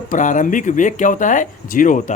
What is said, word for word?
प्रारंभिक वेग क्या होता है, जीरो होता